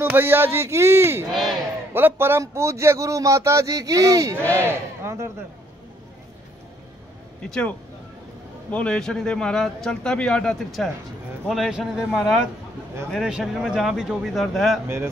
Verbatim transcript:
भैया जी की बोलो, परम पूज्य गुरु माता जी की। नीचे बोले शनिदेव महाराज, चलता भी आड़ा तिरछा है। बोले शनिदेव महाराज, मेरे शरीर में जहाँ भी जो भी दर्द है मेरे